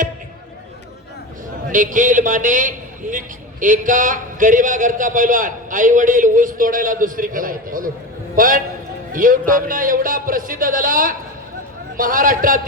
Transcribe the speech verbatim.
निखिल माने एका गरीबा घरचा पैलवान, आई वडील ऊस तोडायला दुसरीकडे आहेत, पण युट्यूब ना एवढा प्रसिद्ध झाला महाराष्ट्रात.